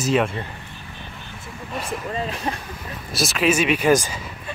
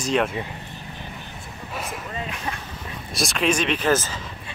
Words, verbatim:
Easy out here. It's just crazy because